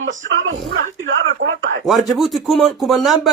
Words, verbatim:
war Jabuuti kuma kuma namba